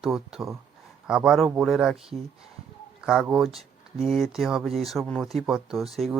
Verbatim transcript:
তথ্য। আবারও বলে রাখি, কাগজ নিয়ে যেতে হবে যেসব নথিপত্র সেগুলো